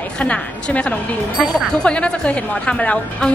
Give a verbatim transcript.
ขนานใช่ไหมคะน้องดิวทุกคนก็น่าจะเคยเห็นหมอทำมาแล้ว